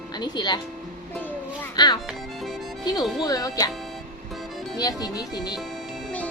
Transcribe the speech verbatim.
อันนี้สีอะไรไม่รู้อ่ะอ้าวที่หนูพูดไปเมื่อกี้เนี่ยสีนี้สีนี้